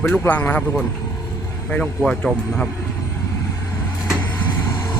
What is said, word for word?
เป็นลูกรังนะครับทุกคนไม่ต้องกลัวจมนะครับ